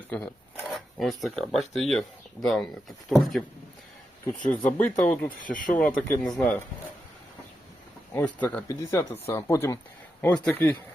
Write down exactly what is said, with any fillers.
Ось така, бачите, є. Да, так, трошки тут щось забито, тут ще що воно таке, не знаю. Ось така, п'ятдесят, потім ось такий